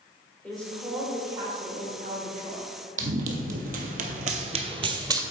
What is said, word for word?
It is called the Captain and County Shop.